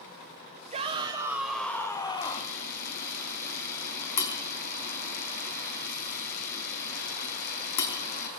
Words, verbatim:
(no speech)